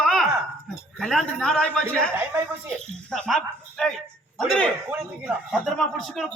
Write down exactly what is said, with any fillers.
கல்யாணத்துக்கு நேரம் ஆகி போச்சு. பத்திரமா பிடிச்சிக்கணும்.